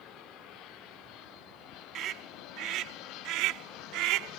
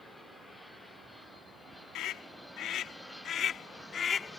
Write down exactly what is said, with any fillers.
(no speech)